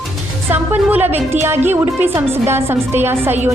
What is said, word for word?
ಸಂಪನ್ಮೂಲ ವ್ಯಕ್ತಿಯಾಗಿ ಉಡುಪಿ ಸಂಸದ ಸಂಸ್ಥೆಯ ಸಹಯೋಗಿ